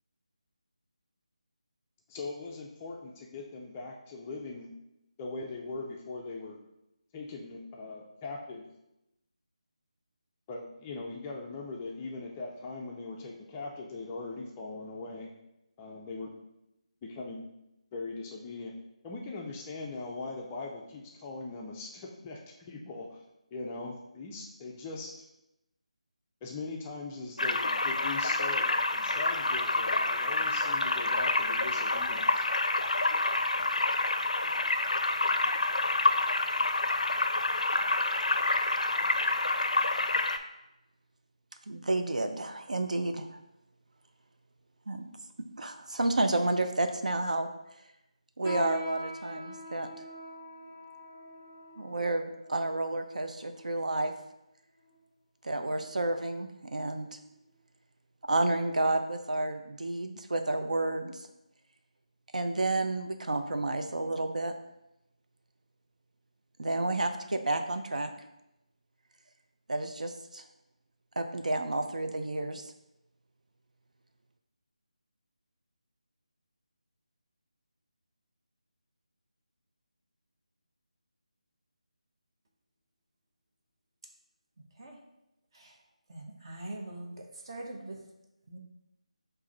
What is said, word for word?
So it was important to get them back to living the way they were before they were taken uh, captive. But, you know, you got to remember that even at that time when they were taken captive, they had already fallen away. Um, they were becoming very disobedient. And we can understand now why the Bible keeps calling them a stiff-necked people. You know, these, they just, as many times as they would restart and try to get it right, they always seem to go back into disobedience. They did, indeed. Sometimes I wonder if that's now how we are a lot of times, that we're on a roller coaster through life, that we're serving and honoring God with our deeds, with our words, and then we compromise a little bit. Then we have to get back on track. That is just up and down all through the years. Okay, then I will get started with